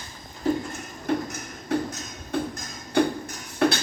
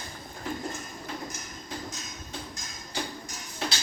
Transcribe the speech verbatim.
(no speech)